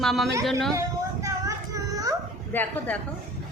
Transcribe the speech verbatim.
মামামের জন্য দেখো দেখো